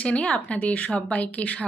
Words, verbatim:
কিচেনে আপনাদের সবাইকে